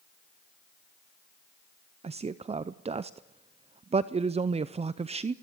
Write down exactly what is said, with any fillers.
I see a cloud of dust, but it is only a flock of sheep